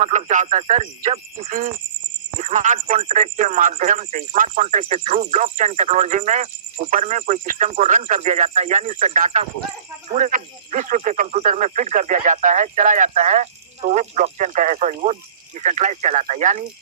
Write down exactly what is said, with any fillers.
मतलब क्या होता है सर, जब किसी स्मार्ट कॉन्ट्रैक्ट के माध्यम से, स्मार्ट कॉन्ट्रैक्ट के थ्रू ब्लॉकचेन टेक्नोलॉजी में ऊपर में कोई सिस्टम को रन कर दिया जाता है, यानी उसका डाटा को पूरे विश्व के कंप्यूटर में फिट कर दिया जाता है, चला जाता है, तो वो ब्लॉकचेन का सॉरी वो डिसेंट्रलाइज कहलाता है। यानी